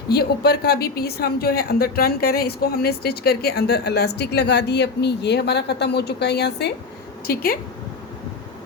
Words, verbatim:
ये ऊपर का भी पीस हम जो है अंदर टर्न करें, इसको हमने स्टिच करके अंदर इलास्टिक लगा दी अपनी। ये हमारा ख़त्म हो चुका है यहाँ से, ठीक है।